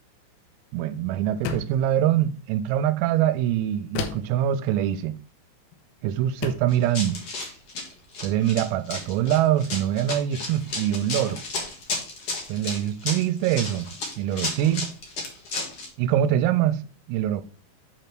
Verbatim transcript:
Bueno, imagínate pues que un ladrón entra a una casa y, y escucha una voz que le dice, Jesús se está mirando. Entonces él mira para a todos lados y no ve a nadie y un loro. Entonces le dice, ¿tú dijiste eso? Y el loro, sí. ¿Y cómo te llamas? Y el loro,